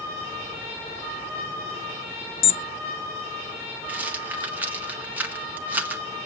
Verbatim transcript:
(no speech)